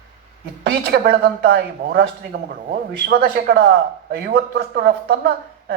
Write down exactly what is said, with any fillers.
ಇತ್ತೀಚೆಗೆ ಬೆಳೆದಂಥ ಈ ಬಹುರಾಷ್ಟ್ರ ನಿಗಮಗಳು ವಿಶ್ವದ ಶೇಕಡ ಐವತ್ತರಷ್ಟು ರಫ್ತನ್ನು